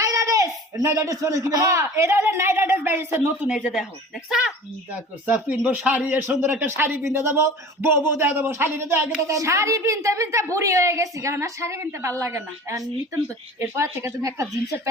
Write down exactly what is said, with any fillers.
নাইরা dress নাইরা dress মানে কি হ্যাঁ এটা হলো নাইরা ড্রেস বাইরেছে নতুন এই যে দেখো দেখছা দেখো সাফিনবো শাড়ি এর সুন্দর একটা শাড়ি পিনতে যাব বউ বউ দেখা দেব শাড়িতে দেখে তো শাড়ি পিনতে পিনতে বুড়ি হয়ে গেছি কারণ শাড়ি পিনতে ভালো লাগে না নিতাম তো এরপর থেকে তুমি একটা জিন্সের